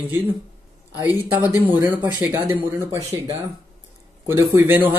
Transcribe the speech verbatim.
Entendido? Aí tava demorando pra chegar, demorando pra chegar. Quando eu fui vendo o